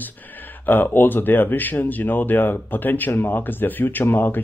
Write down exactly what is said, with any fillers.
uh, also their visions, you know, their potential markets, their future markets.